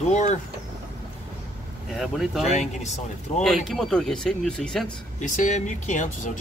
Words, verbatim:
É bonitão. Já é ignição eletrônica. É, que motor que é esse aí? mil e seiscentos? Esse é mil e quinhentos, é o